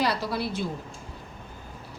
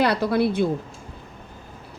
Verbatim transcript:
এতখানি জোর।